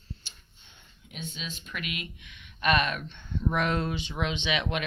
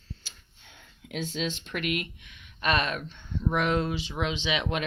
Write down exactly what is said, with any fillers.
is this pretty uh, rose, rosette, whatever.